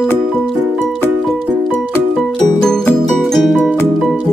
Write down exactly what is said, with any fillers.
(no speech)